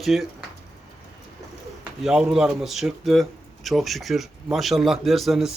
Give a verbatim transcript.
ki yavrularımız çıktı. Çok şükür. Maşallah derseniz